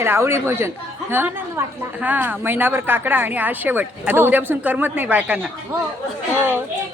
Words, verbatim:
आवडी भोजन हा हा महिनाभर काकडा आणि आज शेवट. आता उद्यापासून करमत नाही बायकांना.